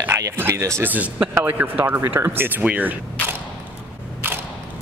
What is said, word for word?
I have to be this. This is I like your photography terms. It's weird.